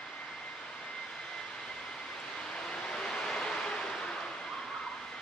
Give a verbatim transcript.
(no speech)